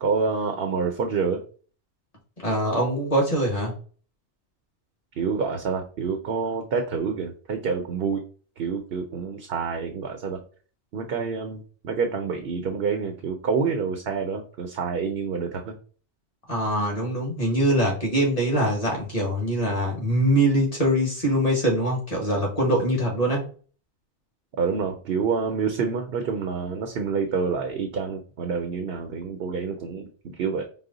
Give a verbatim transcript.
Có ờ, ông mà phốt rửa, À, ông cũng có chơi hả? kiểu gọi là sao ta, kiểu có test thử kìa, thấy chơi cũng vui, kiểu kiểu cũng xài, cũng gọi là sao ta, mấy cái um, mấy cái trang bị trong game này, kiểu cối đồ xe đó, kiểu xài y như ngoài đời thật á. À, đúng đúng, hình như là cái game đấy là dạng kiểu như là military simulation đúng không? Kiểu giả lập quân đội như thật luôn đấy. Ờ đúng rồi, kiểu uh, mil sim á, nói chung là nó simulator lại y chang ngoài đời như thế nào thì bộ game nó cũng kiểu vậy.